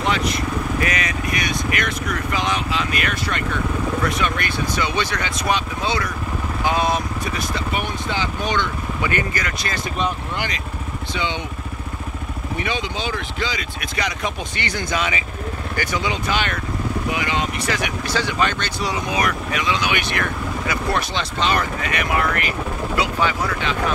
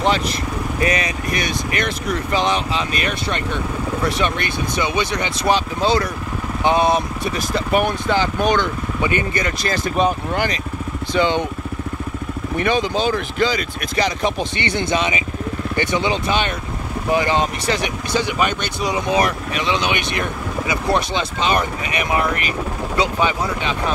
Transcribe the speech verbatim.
clutch and his air screw fell out on the air striker for some reason. So Wizard had swapped the motor um, to the st bone stock motor, but he didn't get a chance to go out and run it. So we know the motor's good. It's, it's got a couple seasons on it. It's a little tired, but um, he says it he says it vibrates a little more and a little noisier, and of course less power than the M R E Built five hundred dot com.